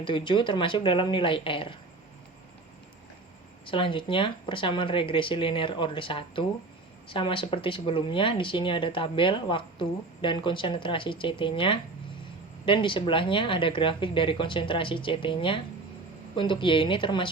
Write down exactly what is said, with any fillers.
tujuh termasuk dalam nilai R. Selanjutnya, persamaan regresi linear order satu. Sama seperti sebelumnya, di sini ada tabel, waktu, dan konsentrasi C T-nya. Dan di sebelahnya ada grafik dari konsentrasi C T-nya. Untuk Y ini termasuk